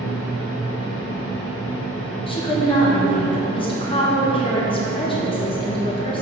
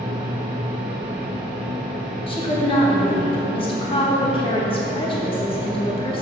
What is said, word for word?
She could not believe that Mister Cropper would carry his prejudices into a personal